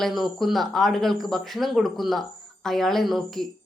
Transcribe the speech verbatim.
നോക്കുന്ന, ആടുകൾക്ക് ഭക്ഷണം കൊടുക്കുന്ന അയാളെ നോക്കി